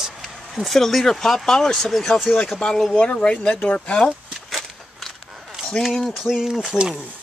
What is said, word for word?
and fit a liter pop bottle or something healthy like a bottle of water right in that door panel. Clean, clean, clean.